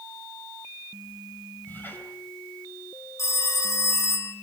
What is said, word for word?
(no speech)